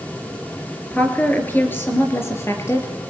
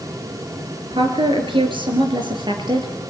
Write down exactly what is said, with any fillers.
Parker appeared somewhat less affected.